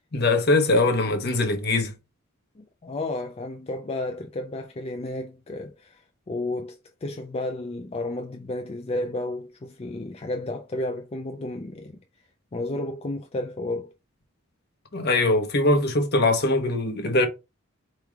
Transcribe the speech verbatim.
ده اساسي اول لما تنزل الجيزة. اه فاهم، تقعد بقى تركب بقى خيل هناك، آه، وتكتشف بقى الأهرامات دي اتبنت ازاي بقى، وتشوف الحاجات دي على الطبيعة، بيكون برضه م- يعني مناظرها بتكون مختلفة برضه. ايوه، وفي برضه شفت العاصمة الإدارية